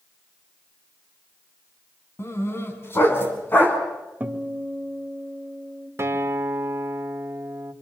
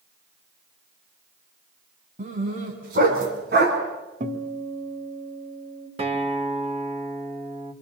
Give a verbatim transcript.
(no speech)